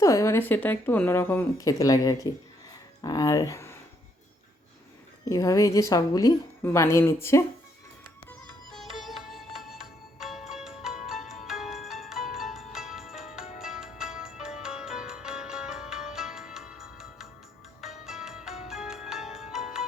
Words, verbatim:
তো এবারে সেটা একটু অন্যরকম খেতে লাগে আর কি। আর এইভাবে এই যে সবগুলি বানিয়ে নিচ্ছে।